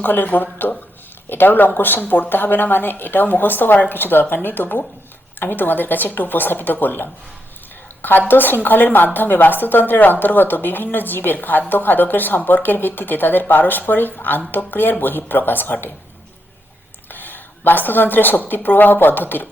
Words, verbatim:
শৃঙ্খলের গুরুত্ব, এটাও long question পড়তে হবে না, মানে এটাও মুখস্থ করার কিছু দরকার নেই, তবু আমি তোমাদের কাছে একটু উপস্থাপিত করলাম। খাদ্য শৃঙ্খলের মাধ্যমে বাস্তুতন্ত্রের অন্তর্গত বিভিন্ন জীবের খাদ্য খাদকের সম্পর্কের ভিত্তিতে তাদের পারস্পরিক আন্তঃক্রিয়ার বহিঃপ্রকাশ ঘটে। বাস্তুতন্ত্রের শক্তি প্রবাহ পদ্ধতির